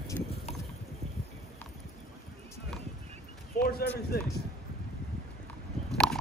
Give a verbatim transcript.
four seventy-six.